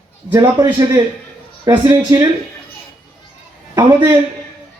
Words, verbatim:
জেলা পরিষদের প্রেসিডেন্ট ছিলেন। আমাদের